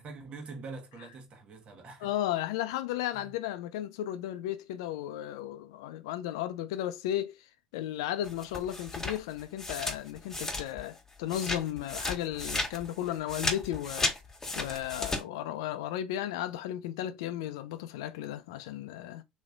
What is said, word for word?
محتاج بيوت البلد كلها تفتح بيوتها بقى. اه احنا الحمد لله يعني عندنا مكان سور قدام البيت كده و... و... وعندنا الارض وكده، بس ايه العدد ما شاء الله كان كبير، فانك انت انك انت ت... تنظم حاجه الكلام ده كله. انا والدتي و... و... وقرايبي يعني قعدوا حوالي يمكن ثلاث ايام يظبطوا في الاكل ده عشان